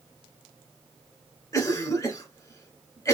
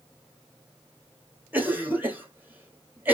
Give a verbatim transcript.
(no speech)